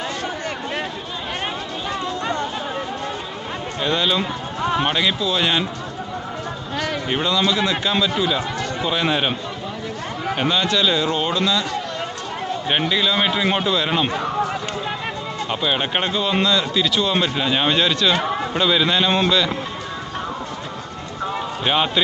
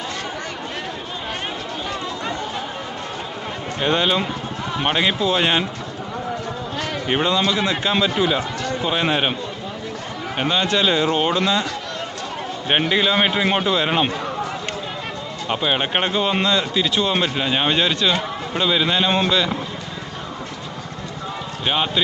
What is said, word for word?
ഏതായാലും മടങ്ങിപ്പോവാ ഞാൻ. ഇവിടെ നമുക്ക് നിൽക്കാൻ പറ്റൂല കുറേ നേരം. എന്താ വെച്ചാൽ റോഡിൽ നിന്ന് രണ്ട് കിലോമീറ്റർ ഇങ്ങോട്ട് വരണം. അപ്പോൾ ഇടയ്ക്കിടയ്ക്ക് വന്ന് തിരിച്ചു പോകാൻ പറ്റില്ല. ഞാൻ വിചാരിച്ചു ഇവിടെ വരുന്നതിന് മുമ്പ് രാത്രി